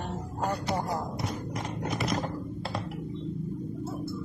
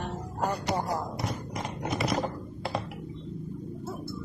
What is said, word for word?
alcohol.